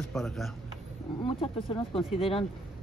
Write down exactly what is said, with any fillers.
para acá. Muchas personas consideran